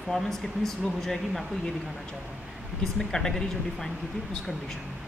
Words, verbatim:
Performance कितनी slow हो जाएगी मैं आपको ये दिखाना चाहता हूँ कि इसमें कैटेगरी जो डिफाइन की थी उस कंडीशन में।